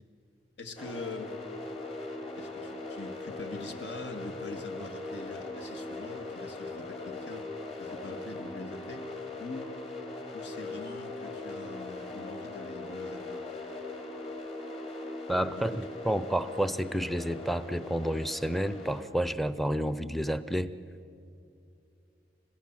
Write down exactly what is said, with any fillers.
Est-ce que, est-ce que tu ne culpabilises pas de ne pas les avoir appelés assez souvent, tu laisses le travail quelqu'un, de ne pas appeler, de ne les appeler, ou, ou c'est vraiment que tu as envie d'aller dans la... Bah, après, bon, parfois, c'est que je les ai pas appelés pendant une semaine. Parfois, je vais avoir une envie de les appeler.